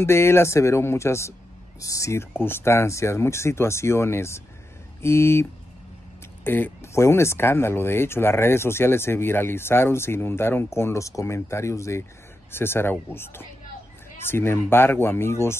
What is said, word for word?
de él aseveró muchas circunstancias, muchas situaciones y eh, fue un escándalo. De hecho, las redes sociales se viralizaron, se inundaron con los comentarios de César Augusto. Sin embargo, amigos,